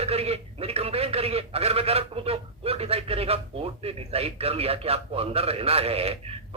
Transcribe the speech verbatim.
करिए, मेरी कंप्लेन करिए, अगर मैं गलत हूं तो कोर्ट डिसाइड करेगा। कोर्ट ने डिसाइड कर लिया कि आपको अंदर रहना है